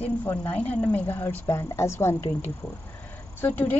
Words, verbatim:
in for nine hundred megahertz band as one twenty-four. So today